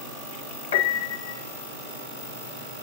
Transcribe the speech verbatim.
(no speech)